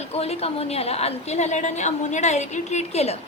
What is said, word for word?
alcoholic अमोनियाला alkyl halide आणि ammonia directly treat केलं